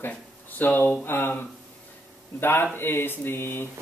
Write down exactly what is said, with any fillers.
Okay, so um, that is the